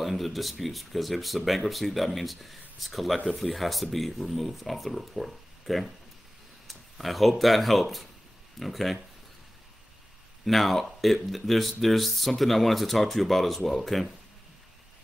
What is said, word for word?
into disputes, because if it's a bankruptcy, that means it's collectively has to be removed off the report. Okay. I hope that helped. Okay. Now, it, there's there's something I wanted to talk to you about as well. Okay.